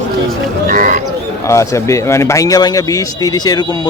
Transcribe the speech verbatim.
আচ্ছা, মানে ভাঙ্গা ভাঙ্গা বিশ তিরিশ এরকম